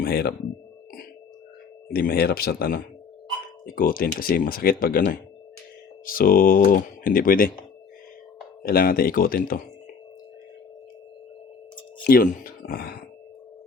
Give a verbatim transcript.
mahirap hindi mahirap sa ano ikutin kasi masakit pag ano eh. So hindi pwede, kailangan natin ikutin to. Yun. Ah,